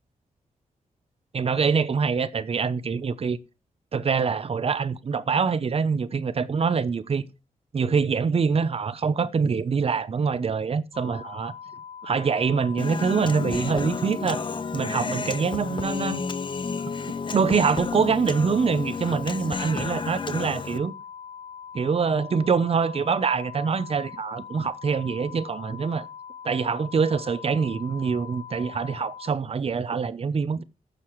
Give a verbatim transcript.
Em nói cái ý này cũng hay á, tại vì anh kiểu nhiều khi thực ra là hồi đó anh cũng đọc báo hay gì đó, nhiều khi người ta cũng nói là nhiều khi nhiều khi giảng viên á họ không có kinh nghiệm đi làm ở ngoài đời á, xong rồi họ họ dạy mình những cái thứ mà nó bị hơi lý thuyết thôi, mình học mình cảm giác nó nó, nó đôi khi họ cũng cố gắng định hướng nghề nghiệp cho mình đó, nhưng mà anh nghĩ là nó cũng là kiểu kiểu ờ, chung chung thôi, kiểu báo đài người ta nói sao thì họ cũng học theo vậy á, chứ còn mình nếu mà tại vì họ cũng chưa thực sự trải nghiệm nhiều, tại vì họ đi học xong họ về họ làm giảng viên mất.